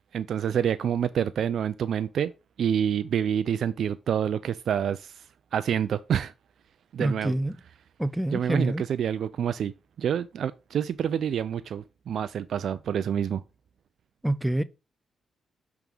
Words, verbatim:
Entonces sería como meterte de nuevo en tu mente y vivir y sentir todo lo que estás haciendo de Ok, nuevo. ok, Yo me imagino que genial. sería algo como así. Yo, a- yo sí preferiría mucho más el pasado por eso mismo. Ok.